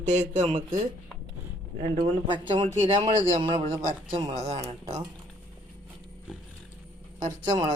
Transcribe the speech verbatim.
ഇതിലേക്ക് നമുക്ക് രണ്ട് മൂന്ന് പച്ചമുളക് തിരാമുളക് നമ്മളിവിടുന്ന് പച്ചമുളകാണ് കേട്ടോ. പച്ചമുളക്